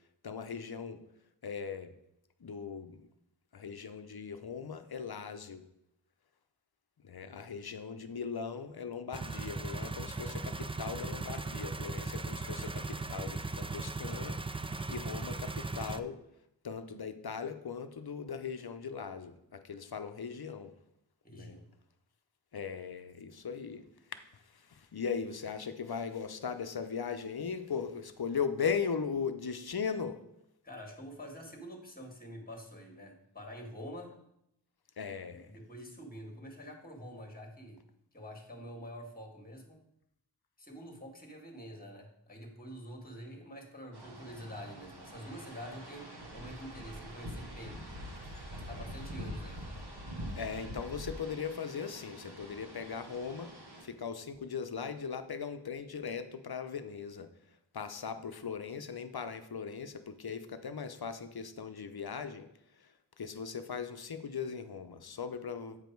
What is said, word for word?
Então a região, é, do, a região de Roma é Lázio, né? A região de Milão é Lombardia. Milão é como se fosse a capital da Lombardia, Florença é como se fosse a capital da Toscana e Roma a capital tanto da Itália quanto do, da região de Lázio. Aqui eles falam região. Né? É, isso aí. E aí, você acha que vai gostar dessa viagem aí? Pô, escolheu bem o destino? Cara, acho que eu vou fazer a segunda opção que você me passou aí, né? Parar em Roma, é... depois ir subindo. Começar já por Roma, já que, que eu acho que é o meu maior foco mesmo. Segundo foco seria Veneza, né? Aí depois os outros aí, mais por curiosidade mesmo. Essas duas cidades eu tenho muito interesse em conhecer bem. Mas tá bastante lindo, né? É, então você poderia fazer assim, você poderia pegar Roma, ficar os cinco dias lá e de lá pegar um trem direto para Veneza. Passar por Florença, nem parar em Florença, porque aí fica até mais fácil em questão de viagem, porque se você faz uns cinco dias em Roma, sobe para